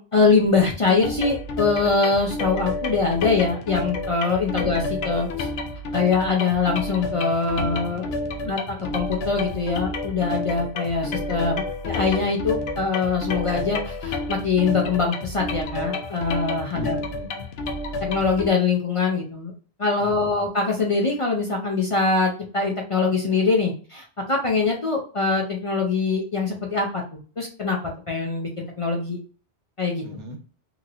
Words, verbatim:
Eee, limbah cair sih, eee, setahu aku udah ada ya yang terintegrasi ke kayak ada langsung ke data ke komputer gitu ya, udah ada kayak sistem A-I-nya itu, eee, semoga aja makin berkembang pesat ya Kak, eee, hadap teknologi dan lingkungan gitu. Kalau Kakak sendiri kalau misalkan bisa ciptain teknologi sendiri nih, Kakak pengennya tuh, eee, teknologi yang seperti apa tuh? Terus kenapa tuh pengen bikin teknologi kayak gitu? Mhm.